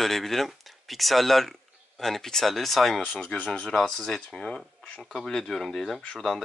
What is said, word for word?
söyleyebilirim. Pikseller, hani pikselleri saymıyorsunuz, gözünüzü rahatsız etmiyor. Şunu kabul ediyorum diyelim. Şuradan da